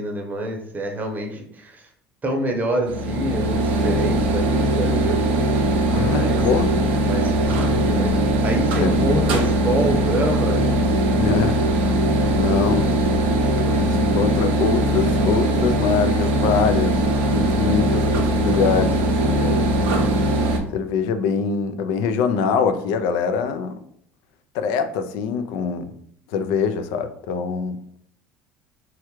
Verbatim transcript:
alemã, se é realmente tão melhor assim, é muito diferente da língua. Pô, mas aí você encontra escola, drama. Não. Encontra outras, outras marcas, várias, muitos lugares. Cerveja bem, é bem regional aqui, a galera treta assim com cerveja, sabe? Então